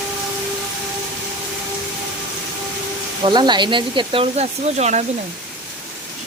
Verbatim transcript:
ଗଲା ଲାଇନ୍ ଆଜି କେତେବେଳକୁ ଆସିବ ଜଣା ବି ନାହିଁ।